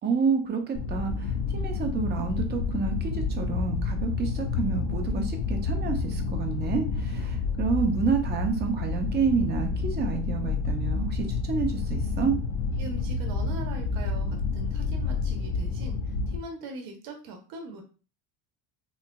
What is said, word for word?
어, 그렇겠다. 팀에서도 라운드 토크나 퀴즈처럼 가볍게 시작하면 모두가 쉽게 참여할 수 있을 것 같네. 그럼 문화 다양성 관련 게임이나 퀴즈 아이디어가 있다면 혹시 추천해 줄 수 있어? "이 음식은 어느 나라일까요?" 같은 사진 맞히기 대신 팀원들이 직접 겪은